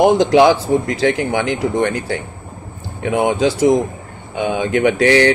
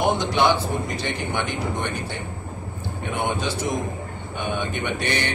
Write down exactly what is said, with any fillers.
All the clerks would be taking money to do anything, you know, just to uh, give a date,